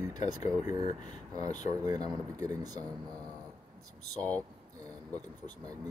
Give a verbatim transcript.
Tesco here uh, shortly, and I'm going to be getting some uh, some salt and looking for some magnesium.